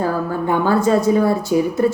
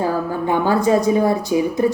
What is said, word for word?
రామానుజాచార్యుల వారి చరిత్ర